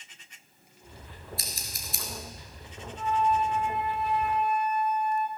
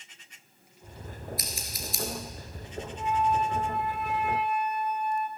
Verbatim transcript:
(no speech)